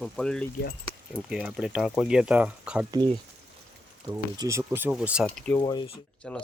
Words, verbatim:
પલળી ગયા, કેમ કે આપણે ટાંકવા ગયા હતા ખાટલી, તો જોઈ શકો છો વરસાદ કેવો આવ્યો છે. ચાલો